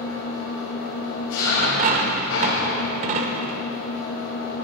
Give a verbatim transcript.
(no speech)